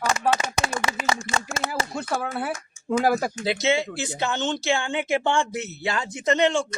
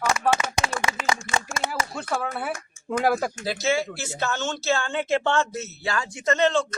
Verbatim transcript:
आप बात करते हैं योगी जी मुख्यमंत्री हैं, वो खुद सवर्ण है, उन्होंने अभी तक देखिए इस कानून के आने के बाद भी यहाँ जितने लोग